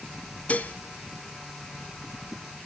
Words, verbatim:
(no speech)